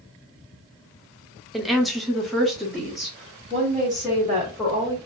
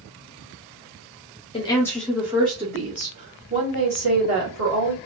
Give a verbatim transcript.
In answer to the first of these, one may say that for all